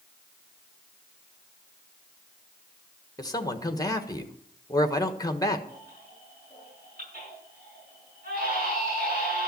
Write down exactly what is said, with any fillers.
If someone comes after you, or if I don't come back,